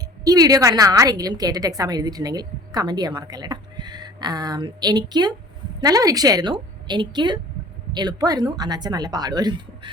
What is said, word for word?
ഈ വീഡിയോ കാണുന്ന ആരെങ്കിലും കേട്ടിട്ട് എക്സാം എഴുതിയിട്ടുണ്ടെങ്കിൽ കമൻറ്റ് ചെയ്യാൻ മറക്കല്ല കേട്ടോ. എനിക്ക് നല്ല പരീക്ഷയായിരുന്നു, എനിക്ക് എളുപ്പമായിരുന്നു, അന്നച്ച നല്ല പാടുമായിരുന്നു.